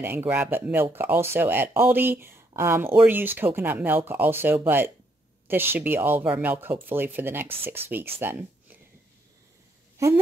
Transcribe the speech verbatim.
and grab milk also at Aldi, um, or use coconut milk also, but this should be all of our milk hopefully for the next six weeks then.